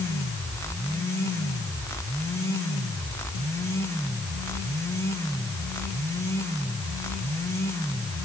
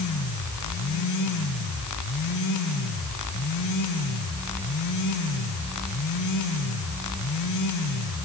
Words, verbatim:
(no speech)